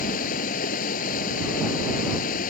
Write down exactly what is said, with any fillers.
(no speech)